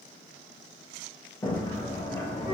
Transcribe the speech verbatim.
(no speech)